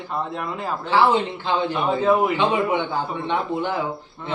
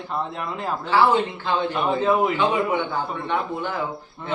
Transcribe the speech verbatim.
ખાવા દેવાનો ને આપણે ખાવ હોય ને ખાવા દેવાનું ખબર પડે કે આપણે ના બોલાયો